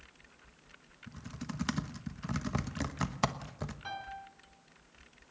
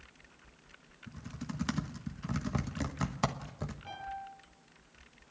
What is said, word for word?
(no speech)